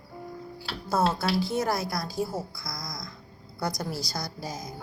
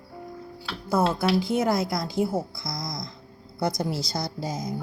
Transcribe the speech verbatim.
ต่อกันที่รายการที่หกค่ะก็จะมีชาติแดง